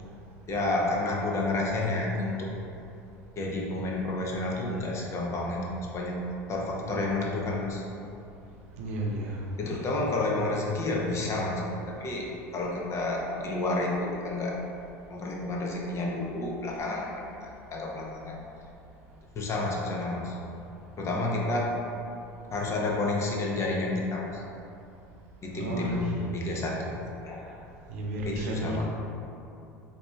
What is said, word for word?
Ya karena aku udah ngerasain ya, untuk jadi pemain profesional tuh nggak segampang itu, banyak faktor-faktor yang menentukan Mas. Iya iya. Ya terutama kalau emang rezeki ya bisa Mas, tapi kalau kita di luar itu kita nggak memperhitungkan rezekinya dulu, belakangan agak belakangan susah Mas, susah Mas. Pertama kita harus ada koneksi dan jaringan kita Mas, di tim-tim Liga satu. Iya biar itu susah.